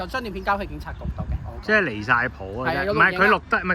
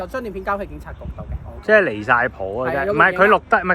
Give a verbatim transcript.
就將段片交去警察局度嘅。即係離晒譜啊！真係，唔係佢錄得。